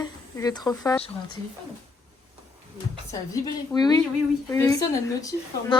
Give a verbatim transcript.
Il est trop fat. Sur mon téléphone. Ça a vibré. Oui, oui, oui, oui. oui. Personne n'a de notif. Non.